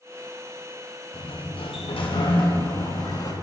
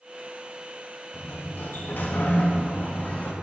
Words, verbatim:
(no speech)